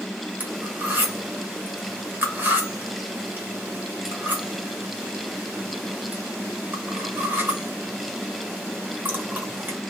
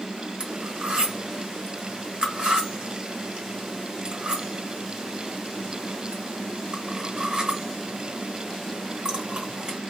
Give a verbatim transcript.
(no speech)